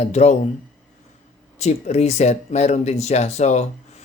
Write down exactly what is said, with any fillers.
drone chip reset, mayroon din siya. So